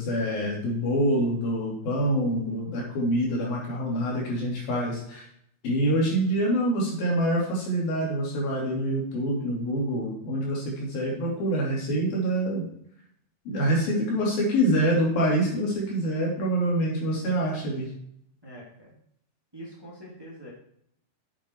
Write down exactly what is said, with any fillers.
é, do bolo, do pão, da comida, da macarronada que a gente faz. E hoje em dia não, você tem a maior facilidade, você vai ali no YouTube, no Google, onde você quiser e procura a receita da, a receita que você quiser, do país que você quiser, provavelmente você acha ali. É, cara. Isso com certeza é.